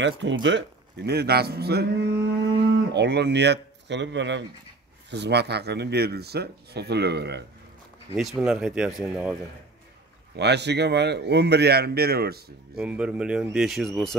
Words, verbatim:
tug'di. Endi nasib qilsa Alloh niyat qilib mana xizmat haqini berilsa sotilaveradi. Nech million aytyapsiz endi hozir? Mana shuga mana o'n bir yarim beraversin. o'n bir million besh yuz bo'lsa